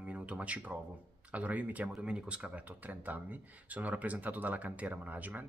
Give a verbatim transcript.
un minuto, ma ci provo. Allora, io mi chiamo Domenico Scavetto, ho trenta anni, sono rappresentato dalla Cantera Management,